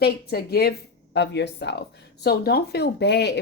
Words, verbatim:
state to give of yourself. So don't feel bad